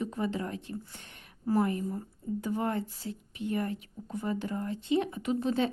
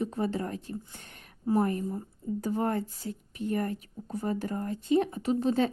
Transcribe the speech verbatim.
у квадраті. Маємо двадцять п'ять у квадраті, а тут буде